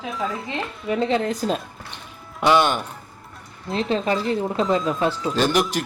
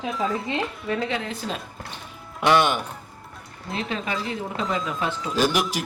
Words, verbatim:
కడిగి వెనిగర్ వేసిన నీట్గా కడిగి ఉడకబెడదాం ఫస్ట్. ఎందుకు